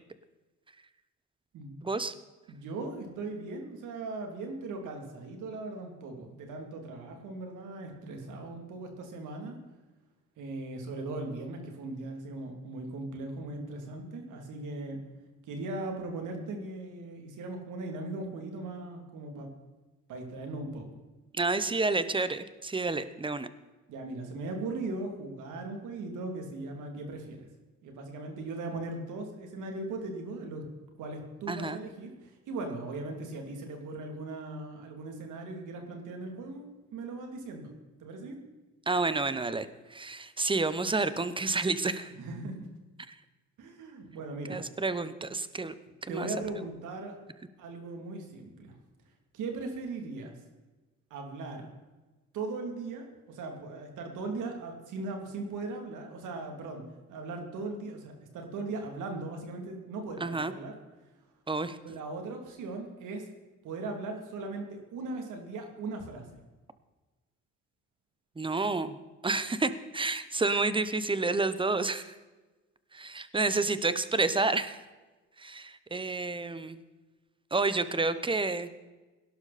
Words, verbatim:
¿Vos? Yo estoy bien, o sea, bien, pero cansadito, la verdad, un poco. De tanto trabajo, en verdad, estresado un poco esta semana. Eh, sobre todo el viernes, que fue un día así como muy complejo, muy estresante. Así que quería proponerte que hiciéramos como una dinámica, un jueguito más como para distraernos un poco. Ay, sí, dale, chévere. Sí, dale, de una. Ya, mira, se me ha ocurrido jugar un jueguito que se llama ¿Qué prefieres? Y básicamente yo te voy a poner dos escenarios hipotéticos en los cuales tú vas a Ajá. elegir. Y bueno, obviamente si a ti se te ocurre alguna, algún escenario que quieras plantear en el juego, me lo vas diciendo. ¿Te parece bien? Ah, bueno, bueno, dale. Sí, vamos a ver con qué salís. Bueno, ¿Qué has mira, preguntas? ¿Qué, qué te me voy vas a a preguntar? preguntar algo muy simple. ¿Qué preferirías? ¿Hablar todo el día? O sea, po- estar todo el día ah, sin, sin poder hablar. O sea, perdón, hablar todo el día, o sea, estar todo el día hablando, básicamente no poder dejar de Ajá. hablar. Uy. O la otra opción es poder hablar solamente una vez al día una frase. No. Son muy difíciles los dos. Lo necesito expresar. Eh, hoy yo creo que